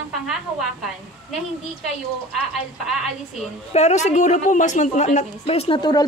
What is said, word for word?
ang panghahawakan na hindi kayo aal paalisin. Pero siguro po mas, na, na, mas natural